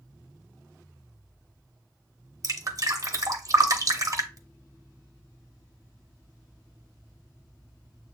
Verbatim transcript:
(no speech)